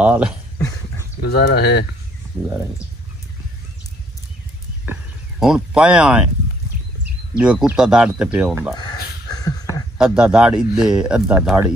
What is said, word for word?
हाल गुजारा है गुजारा है हुण पाया है जो कुत्ता दाड़ ते पे होंदा अद्धा दाड़ इदे अद्धा दाड़